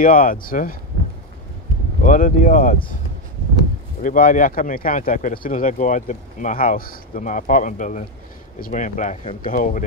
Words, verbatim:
The odds, huh? What are the odds? Everybody I come in contact with as soon as I go out to my house, to my apartment building, is wearing black. And to over there.